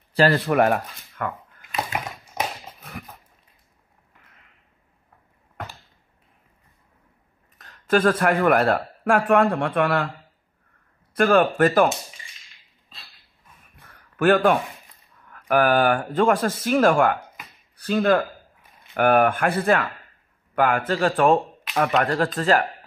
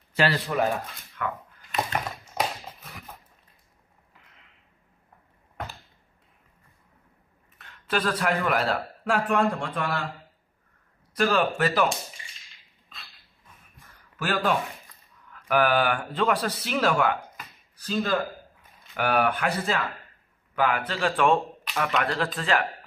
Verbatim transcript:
这样就出来了。好，这是拆出来的。那装怎么装呢？这个别动，不要动。呃，如果是新的话，新的呃还是这样，把这个轴啊、呃，把这个支架